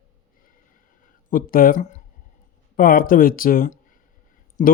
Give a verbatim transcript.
ਉੱਤਰ ਭਾਰਤ ਵਿੱਚ